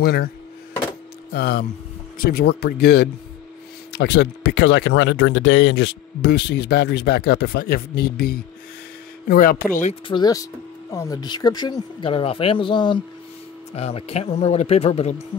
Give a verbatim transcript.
winter. Um, seems to work pretty good. Like I said, because I can run it during the day and just boost these batteries back up if I, if need be. Anyway, I'll put a link for this on the description. Got it off Amazon. Um, I can't remember what I paid for, but it'll